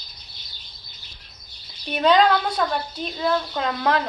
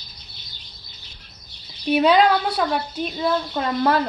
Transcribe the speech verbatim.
Primero vamos a batirlo con las manos.